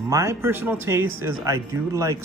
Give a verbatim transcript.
My personal taste is I do like